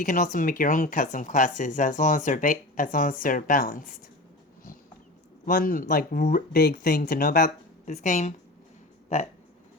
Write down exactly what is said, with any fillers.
You can also make your own custom classes as long as they're ba as long as they're balanced. One like r big thing to know about this game that